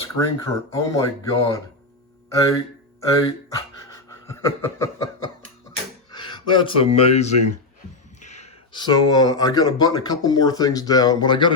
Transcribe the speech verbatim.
screen current. Oh my God. A, a, that's amazing. So uh, I got to button a couple more things down. What I got to